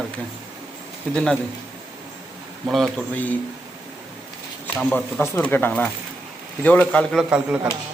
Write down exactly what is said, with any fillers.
இருக்கேன். இது என்னது? மிளகாத்தூள் வெய் சாம்பார் தூள் ரசத்தூள் கேட்டாங்களா? இது எவ்வளோ? கால் கிலோ கால் கிலோ கால்